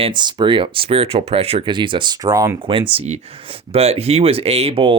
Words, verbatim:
spiritual pressure because he's a strong Quincy, but he was able